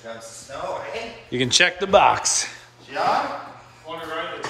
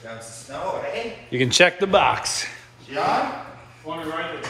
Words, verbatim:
Got snow, hey? You can check the box. John?